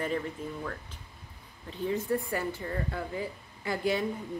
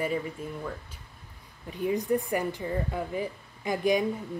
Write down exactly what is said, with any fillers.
that everything worked. But here's the center of it. Again,